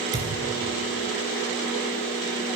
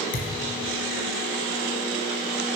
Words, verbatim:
(no speech)